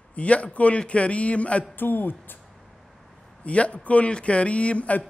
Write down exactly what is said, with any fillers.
يأكل كريم التوت، يأكل كريم التوت.